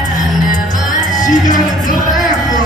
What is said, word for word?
She got a dope afro.